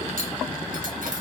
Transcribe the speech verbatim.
(no speech)